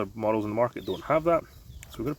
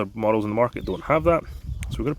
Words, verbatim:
models in the market don't have that, so we're going to